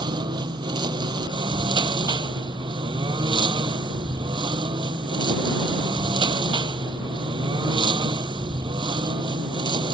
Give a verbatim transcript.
(no speech)